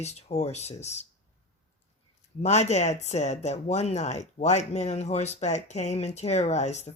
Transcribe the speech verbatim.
horses. My dad said that one night white men on horseback came and terrorized the